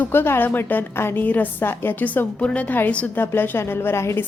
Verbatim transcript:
सुकं काळं मटण आणि रस्सा याची संपूर्ण थाळी सुद्धा आपल्या चॅनलवर आहे.